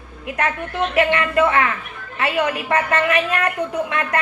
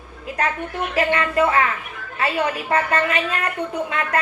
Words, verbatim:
Kita tutup dengan doa. Ayo lipat tangannya, tutup mata.